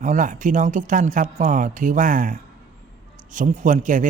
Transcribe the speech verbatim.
เอาละพี่น้องทุกท่านครับก็ถือว่าสมควรแก่เว